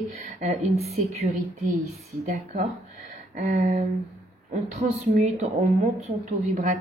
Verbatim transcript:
euh, une sécurité ici, d'accord? euh, On transmute, on monte son taux vibratoire.